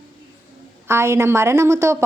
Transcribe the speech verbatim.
ఆయన మరణముతో